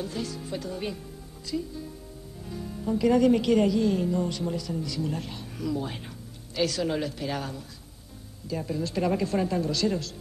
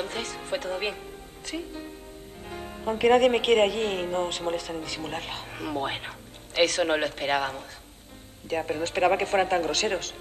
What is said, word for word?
Entonces, ¿fue todo bien? Sí. Aunque nadie me quiere allí, no se molestan en disimularlo. Bueno, eso no lo esperábamos. Ya, pero no esperaba que fueran tan groseros.